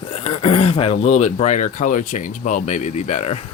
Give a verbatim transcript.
If I had a little bit brighter color change bulb, maybe it'd be better.